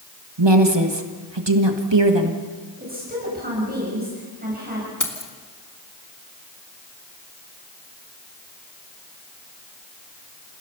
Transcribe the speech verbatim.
Menaces. I do not fear them. It stood upon these and had...